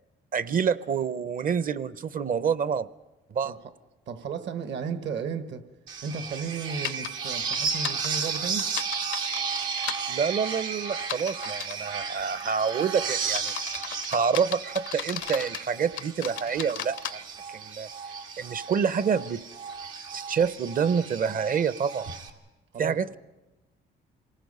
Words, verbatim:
اجي لك وننزل ونشوف الموضوع ده مع بعض. طب طب خلاص يعني يعني انت انت انت هتخليني مش حاسس ان يكون جواب تاني؟ لا لا لا لا خلاص، يعني انا هعودك، يعني هعرفك حتى انت الحاجات دي تبقى حقيقيه او لا، لكن مش كل حاجه بتتشاف قدامنا تبقى حقيقيه طبعا. في حاجات